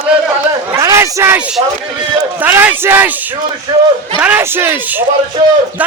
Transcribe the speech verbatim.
ধানের শেষ ধানের শেষ ধানের শেষ